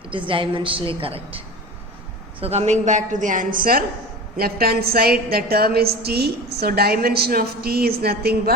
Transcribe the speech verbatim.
It is dimensionally correct. So coming back to the answer, left hand side the term is t. So dimension of t is nothing but